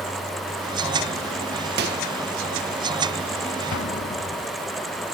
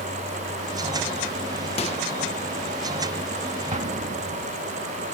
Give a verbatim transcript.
(no speech)